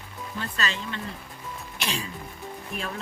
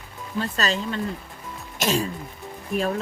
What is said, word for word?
มาใส่ให้มัน เขียว